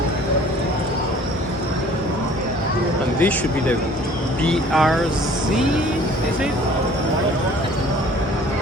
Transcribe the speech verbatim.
And this should be the B R Z, is it?